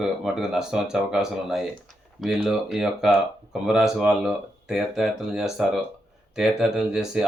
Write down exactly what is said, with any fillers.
మటుకు నష్టం వచ్చే అవకాశాలు ఉన్నాయి. వీళ్ళు ఈ యొక్క కుంభరాశి వాళ్ళు తీర్థయాత్రలు చేస్తారు. తీర్థయాత్రలు చేసి